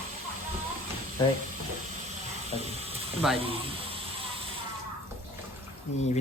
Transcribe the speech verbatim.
เฮ้ยสบายดีนี่